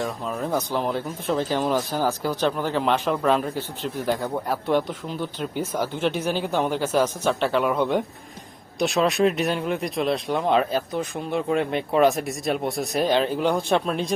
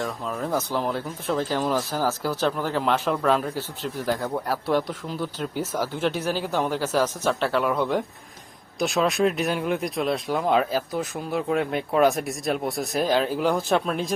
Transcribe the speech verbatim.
আসসালামু আলাইকুম। তো সবাই কেমন আছেন? আজকে হচ্ছে আপনাদেরকে মার্শাল ব্র্যান্ডের কিছু থ্রি পিস দেখাবো। এত এত সুন্দর থ্রি পিস, আর দুইটা ডিজাইনই কিন্তু আমাদের কাছে আছে, চারটা কালার হবে। তো সরাসরি ডিজাইনগুলোতে চলে আসলাম, আর এত সুন্দর করে মেক করা আছে ডিজিটাল প্রসেসে। আর এগুলো হচ্ছে আপনার নিজে